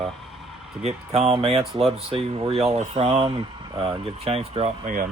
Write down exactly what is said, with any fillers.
uh, to get the comments. Love to see where y'all are from. Uh, get a chance to drop me a